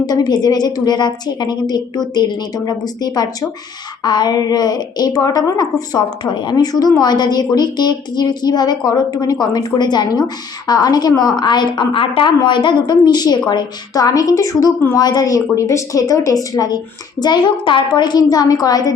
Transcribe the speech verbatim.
কিন্তু আমি ভেজে ভেজে তুলে রাখছি, এখানে কিন্তু একটু তেল নেই, তোমরা বুঝতেই পারছো। আর এই পরোটাগুলো না খুব সফট হয়, আমি শুধু ময়দা দিয়ে করি। কে কীভাবে করো একটুখানি কমেন্ট করে জানিও। অনেকে আটা ময়দা দুটো মিশিয়ে করে, তো আমি কিন্তু শুধু ময়দা দিয়ে করি, বেশ খেতেও টেস্ট লাগে। যাই হোক, তারপরে কিন্তু আমি কড়াইতে